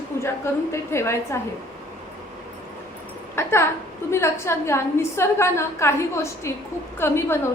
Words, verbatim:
पूजा करून ते ठेवायचं आहे. आता तुम्ही लक्षात घ्या, निसर्गानं काही गोष्टी खूप कमी बनवल्या.